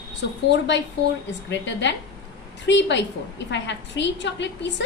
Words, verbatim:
So four by four is greater than three by four. If I have three chocolate pieces,